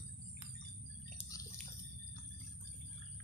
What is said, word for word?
(no speech)